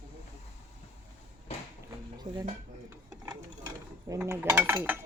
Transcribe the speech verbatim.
చూడండి వెన్నె గాసి